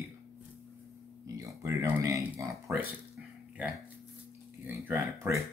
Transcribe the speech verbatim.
You're going to put it on there and you're going to press it. Okay? You ain't trying to press